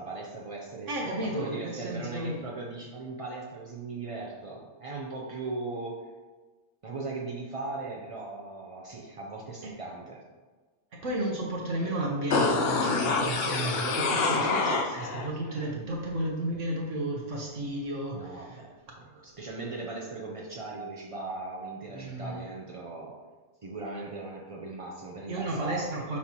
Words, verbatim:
La palestra può essere Eh, molto capito? Nel divertente, non è che senso proprio dici vado in palestra così mi diverto. È un po' più una cosa che devi fare, però sì, a volte è stancante. e poi non sopporto nemmeno l'ambiente in palestra, perché eh, stanno tutte le troppe cose, mi viene proprio il fastidio. No, vabbè. Specialmente le palestre commerciali dove ci va un'intera città Mm. dentro, sicuramente non è proprio il massimo. Per Io una carità, palestra qua